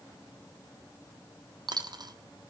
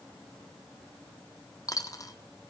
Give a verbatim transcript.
(no speech)